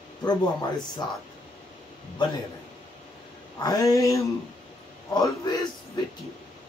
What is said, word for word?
प्रभु हमारे साथ बने रहे। I am always with you.